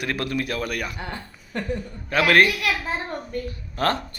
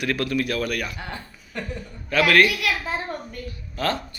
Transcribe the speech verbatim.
तरी पण तुम्ही जेवायला या. काय बरी हा